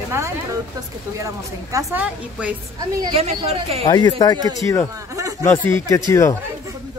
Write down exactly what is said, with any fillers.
Nada en productos que tuviéramos en casa y pues qué mejor que... Ahí está, qué chido. No, sí, qué chido.